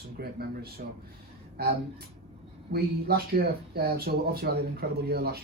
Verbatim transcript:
Some great memories. So um, we last year, uh, so obviously we had an incredible year last